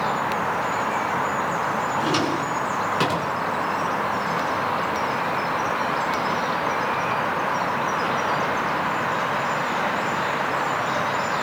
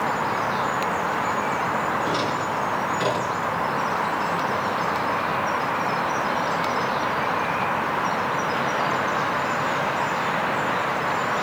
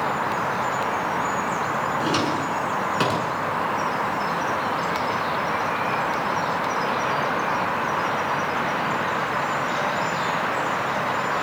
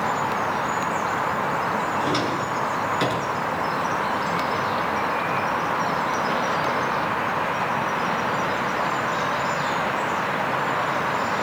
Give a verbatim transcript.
(no speech)